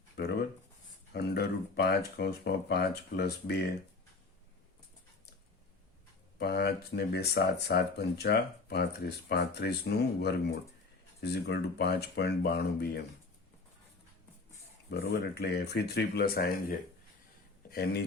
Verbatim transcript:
બરાબર, under route પાંચ કૌંસમાં પાંચ પ્લસ બે, પાંચ ને બે સાત, સાત પંચા પાંત્રીસ, પાંત્રીસનું વર્ગમૂળ ઇઝ ઇક્વલ ટુ પાંચ પોઈન્ટ બાણું બીએમ. બરોબર, એટલે એફી થ્રી પ્લસ આયન છે એની